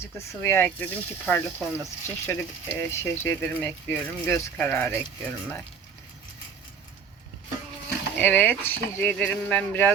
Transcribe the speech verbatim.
Azıcık sıvı yağ ekledim ki parlak olması için. Şöyle e, şehriyelerimi ekliyorum. Göz kararı ekliyorum ben. Evet, şehriyelerimi ben biraz